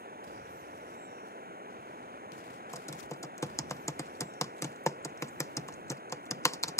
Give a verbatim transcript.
(no speech)